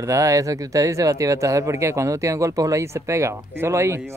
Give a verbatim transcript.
¿Verdad? Eso que usted dice, Bati Betabel, porque cuando uno tiene golpes solo ahí se pega, solo ahí.